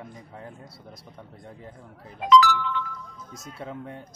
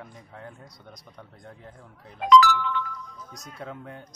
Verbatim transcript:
अन्य घायल है, सदर अस्पताल भेजा गया है उनके इलाज के लिए। इसी क्रम में